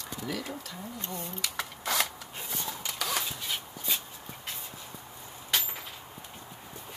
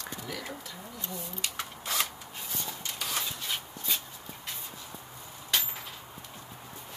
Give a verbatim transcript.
Little tiny hole.